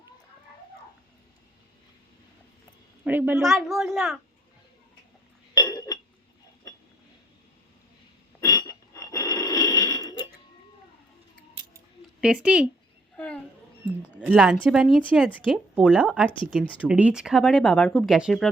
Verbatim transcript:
और एक बार बात बोलना। টেস্টি? লাঞ্চে বানিয়েছি আজকে পোলাও আর চিকেন স্টু। রিচ খাবারে বাবার খুব গ্যাসের প্রবলেম